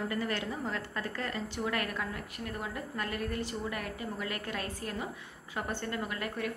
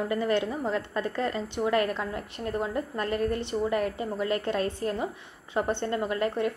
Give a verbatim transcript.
ഉണ്ടെന്ന് വരുന്നു. അതൊക്കെ ചൂടായത് കൺവെക്ഷൻ ഇതുകൊണ്ട് നല്ല രീതിയിൽ ചൂടായിട്ട് മുകളിലേക്ക് റൈസ് ചെയ്യുന്നു. ട്രോപ്പോസ്ഫിയറിൻ്റെ മുകളിലേക്ക് ഒരു